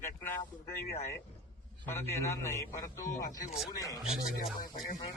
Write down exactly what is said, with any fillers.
घटना दुर्दैवी आहे, परत येणार नाही, परंतु असे होऊ नये.